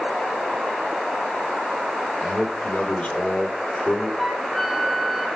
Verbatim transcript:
I hope the others all quit.